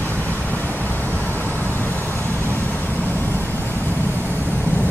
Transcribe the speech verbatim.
(no speech)